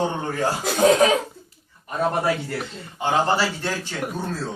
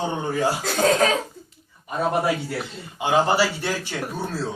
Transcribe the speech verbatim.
olur ya. Arabada giderken. Arabada giderken durmuyor.